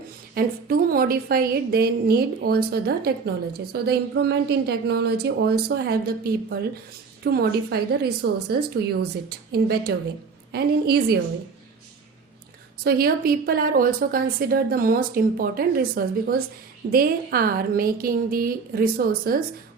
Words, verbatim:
and to modify it they need also the technology. So the improvement in technology also help the people to modify the resources to use it in better way and in easier way. So here people are also considered the most important resource because they are making the resources